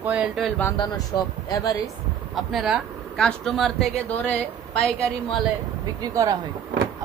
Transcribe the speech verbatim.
Coil toil বাঁধানো সব average আপনারা কাস্টমার থেকে ধরে পাইকারি মালে বিক্রি করা হয়।